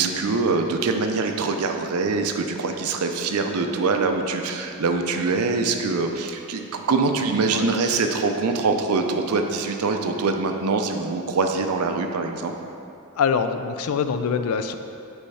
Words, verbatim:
Est-ce que, heu, de quelle manière il te regarderait? Est-ce que tu crois qu'il serait fier de toi là où tu là où tu es? Est-ce que, heu, qu comment tu imaginerais cette rencontre entre ton toi de dix-huit ans et ton toi de maintenant si vous vous croisiez dans la rue, par exemple? Alors, donc si on va dans le domaine de la